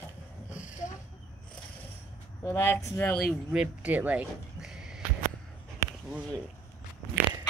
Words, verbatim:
Well, I accidentally ripped it, like,